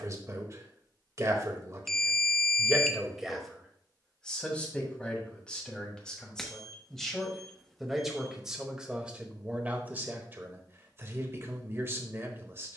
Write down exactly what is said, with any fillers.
Gaffer's boat, Gaffer looking in, yet no Gaffer. So spake Riding Hood, staring disconsolate. In short, the night's work had so exhausted and worn out this actor in it that he had become a mere somnambulist.